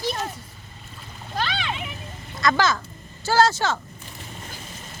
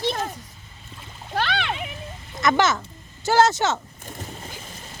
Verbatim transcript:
আব্বা চলে আসো।